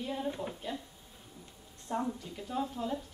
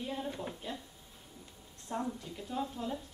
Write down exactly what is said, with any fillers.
folket. Samtycke till avtalet